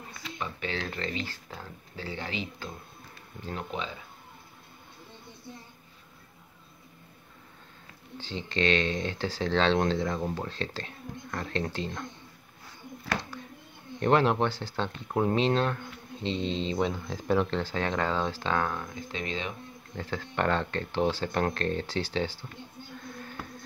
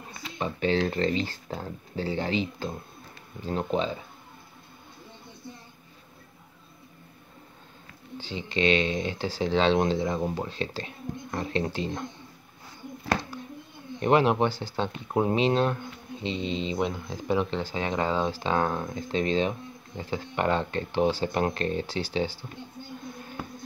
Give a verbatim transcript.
papel revista delgadito y no cuadra. Así que este es el álbum de Dragon Ball G T argentino. Y bueno, pues hasta aquí culmina. Y bueno, espero que les haya agradado esta, este video. Este es para que todos sepan que existe esto.